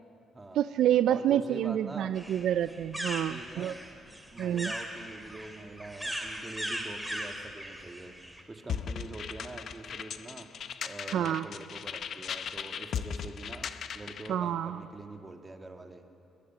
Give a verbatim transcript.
तो हाँ, सिलेबस और में दूसरी बात चेंजेस ना, लाने की जरूरत है। हाँ। हाँ, जो हुँ। महिलाओं के लिए भी, जो महिला है उनके लिए भी जॉब के लिए अवसर देने चाहिए। कुछ कंपनीज होती है ना कि सिर्फ ना अ, हाँ। लड़कों लड़कों को रखती है, तो इस वजह से भी ना लड़कियों को काम करने के हाँ। लिए नहीं बोलते हैं घर वाले।